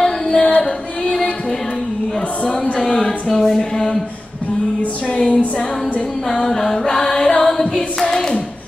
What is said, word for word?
I believe it could be, yes, someday it's going to come. Peace train sounding out, I'll ride on the peace train.